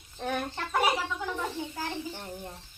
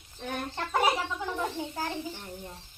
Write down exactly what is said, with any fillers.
చెప్పలేక చెప్పకుండా పోసినాయి సారీ.